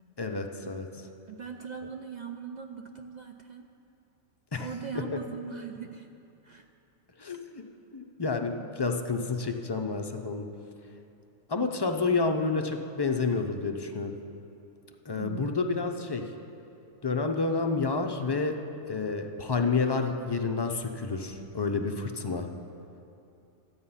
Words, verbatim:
Evet, evet. Ben Trabzon'un yağmurundan bıktım zaten. Orada yalnızım hani. Yani biraz sıkıntısını çekeceğim maalesef onun. Ama Trabzon yağmuruyla çok benzemiyordur diye düşünüyorum. Ee, burada biraz şey, dönem dönem yağar ve e, palmiyeler yerinden sökülür. Öyle bir fırtına.